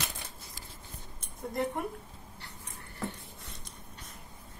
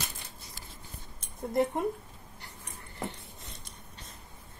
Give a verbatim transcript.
তো দেখুন